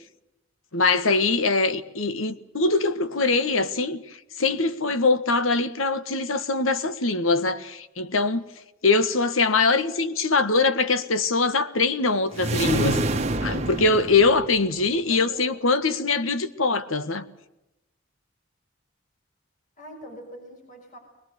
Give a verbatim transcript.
Mas aí, eh, e e tudo que eu procurei, assim, sempre foi voltado ali para a utilização dessas línguas, né. Então, eu sou, assim, a maior incentivadora para que as pessoas aprendam outras línguas, ah, porque eu eu aprendi e eu sei o quanto isso me abriu de portas, né. Ah, então depois a gente pode falar